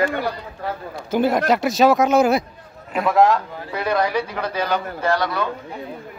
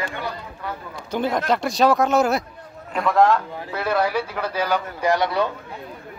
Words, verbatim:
तुम्ही का ट्रॅक्टरची सेवा करला बरं? हे बघा पेढे राहिले तिकडे द्यायला द्यायला लागलो.